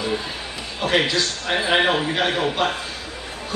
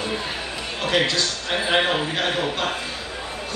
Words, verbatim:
Okay, just, and I know you gotta go, but